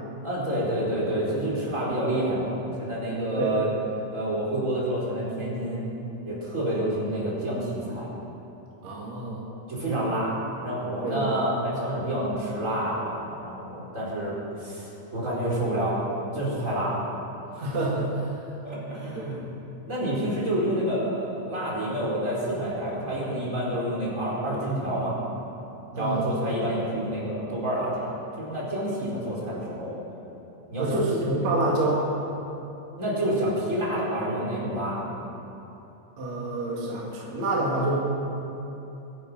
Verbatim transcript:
嗯，对对对对，就是吃辣比较厉害嘛。现在那对，个呃，我回国的时候，现在天津也特别流行那个江西菜，啊，就非常辣。然后我对，呢还算是比较能吃辣的，然后但是我感觉受不了，真是太辣了。那你平时就是用这个辣的，因为我在四川待过，他用一般都是用那个二二荆条嘛，然后做菜一般也是用那个豆瓣儿辣椒。就是那江西他做菜的时候，你要呃，就想是用大辣椒。那就是想提辣的话是用哪种辣呢？呃，想纯辣的话就